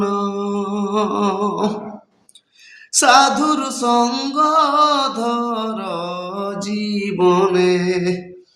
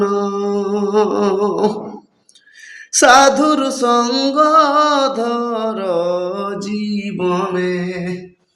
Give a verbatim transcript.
সাধুর সঙ্গ ধর জীবনে।